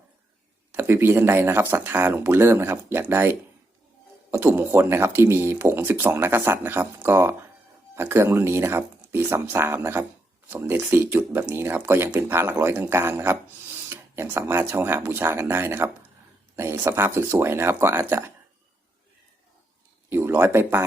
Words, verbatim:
ถ้าพี่ๆท่านใดนะครับศรัทธาหลวงปู่เริ่มนะครับอยากได้วัตถุมงคลนะครับที่มีผงสิบสองนักกษัตริย์นะครับก็พระเครื่องรุ่นนี้นะครับปีสามสามนะครับสมเด็จสี่จุดแบบนี้นะครับก็ยังเป็นพระหลักร้อยกลางๆนะครับยังสามารถเช่าหาบูชากันได้นะครับในสภาพสวยๆนะครับก็อาจจะอยู่ร้อยปลาย